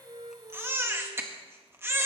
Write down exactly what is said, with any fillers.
(no speech)